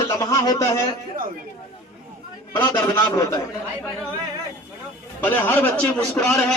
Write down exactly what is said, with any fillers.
लम्हा होता है बड़ा दर्दनाक होता है। भले हर बच्चे मुस्कुरा रहे हैं।